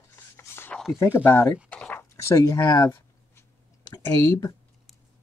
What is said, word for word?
you think about it, so you have Abe,